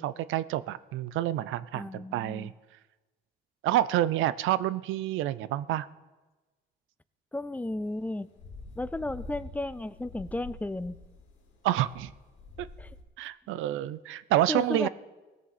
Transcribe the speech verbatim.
เขาใกล้ๆจบอะ อืม ก็เลยเหมือนหอ่าง ๆ กันไป า แล้วของเธอมีแอบชอบรุ่นพี่ อะไรอย่างเงี้ยบ้างเปล่า? ก็มี แล้วก็โดนเพื่อนแกล้งไง ฉันถึงแกล้งคืน อ๋อ เออ แต่ว่าคชื่อ วง เรคือียน แบบ